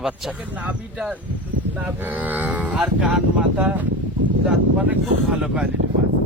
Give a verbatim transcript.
বাচ্চা নাভিটা আর কান মাথা মানে খুব ভালো কোয়ালিটি মাছ।